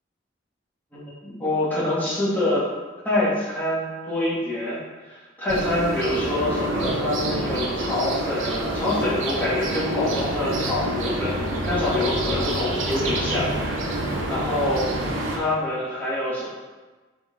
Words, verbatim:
嗯，我可能吃的泰餐多一点。泰餐比如说什么，他们有炒粉啊，炒粉我感觉跟广东的炒河粉、干炒牛河这种有点像。然后他们还有什么？